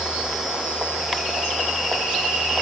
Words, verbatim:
(no speech)